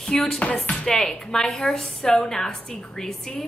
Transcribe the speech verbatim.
Huge mistake. My hair is so nasty greasy.